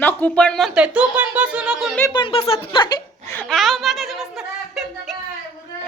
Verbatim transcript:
नको पण म्हणतोय, तू पण बसू नको, मी पण बसत नाही. आव मागायचं बसत